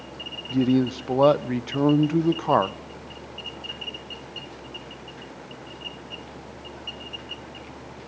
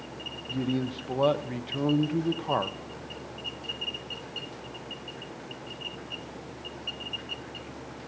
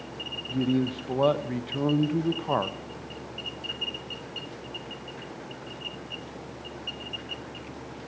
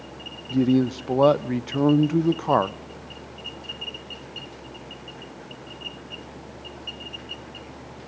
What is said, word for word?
Gideon Spilett returned to the cart.